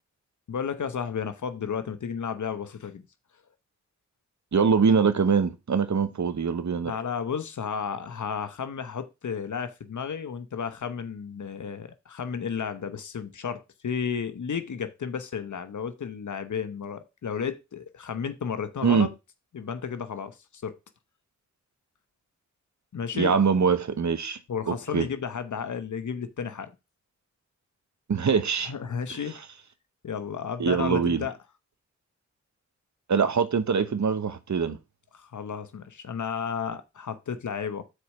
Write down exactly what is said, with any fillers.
بقول لك يا صاحبي، انا فاضي دلوقتي. ما تيجي نلعب لعبه بسيطه جدا؟ يلا بينا، ده كمان انا كمان فاضي، يلا بينا نلعب. تعالى بص، ه- هخمن، هحط لاعب في دماغي وانت بقى خمن. آه، خمن ايه اللاعب ده، بس بشرط في ليك اجابتين بس للاعب. لو قلت اللاعبين مر... لو لقيت خمنت مرتين امم غلط يبقى انت كده خلاص خسرت. يا ماشي. عم موافق، ماشي والخسران يجيب اوكي. لي حد ع- اللي يجيب لي التاني حاجه. ماشي. ماشي. يلا ابدا انا يلا ولا بينا. تبدا؟ لا، حط انت لعيب في دماغك وهبتدي انا. خلاص ماشي، انا حطيت لعيبه.